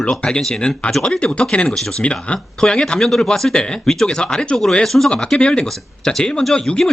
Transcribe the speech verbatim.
물로 발견 시에는 아주 어릴 때부터 캐내는 것이 좋습니다. 토양의 단면도를 보았을 때 위쪽에서 아래쪽으로의 순서가 맞게 배열된 것은, 자 제일 먼저 유기물